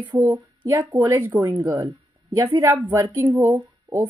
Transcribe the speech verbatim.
हो या college going girl, या फिर आप वर्किंग हो,